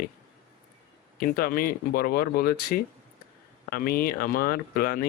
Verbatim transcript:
কিন্তু আমি বরাবর বলেছি আমি আমার প্ল্যানিং